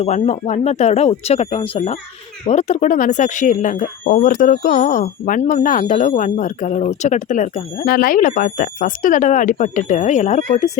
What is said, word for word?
வன்மம் வன்மத்தோட உச்சக்கட்டம்னு சொல்லலாம். ஒருத்தர் கூட மனசாட்சியே இல்லைங்க. ஒவ்வொருத்தருக்கும் வன்மம்னா அந்தளவுக்கு வன்மம் இருக்குது, அதோட உச்சக்கட்டத்தில் இருக்காங்க. நான் லைவில் பார்த்தேன், ஃபஸ்ட்டு தடவை அடிபட்டுட்டு எல்லோரும் போட்டு